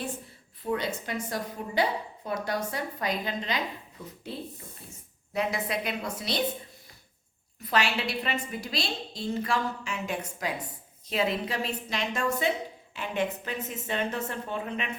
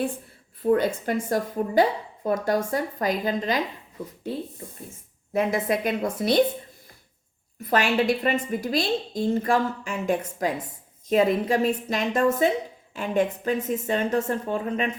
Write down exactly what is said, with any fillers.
is food expense of food four thousand five hundred fifty rupees. Then the second question is find the difference between income and expense. Here income is nine thousand and expense is seven thousand four hundred